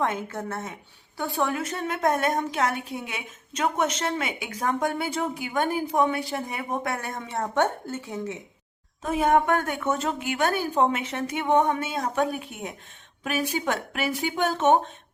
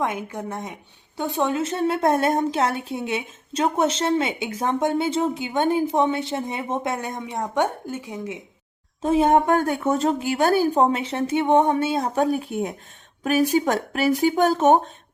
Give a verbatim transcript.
Find करना है। तो सॉल्यूशन में पहले हम क्या लिखेंगे, जो क्वेश्चन में एग्जाम्पल में जो गिवन इंफॉर्मेशन है वो पहले हम यहाँ पर लिखेंगे। तो यहाँ पर देखो जो गिवन इंफॉर्मेशन थी वो हमने यहाँ पर लिखी है। प्रिंसिपल प्रिंसिपल को